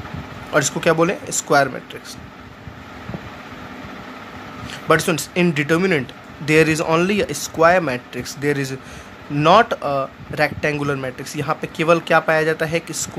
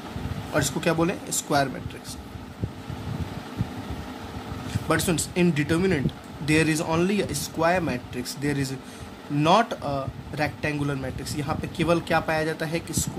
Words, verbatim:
और इसको क्या बोले, square matrix. But students, in determinant there is only a square matrix, there is not a rectangular matrix. यहाँ पे केवल क्या पाया जाता है कि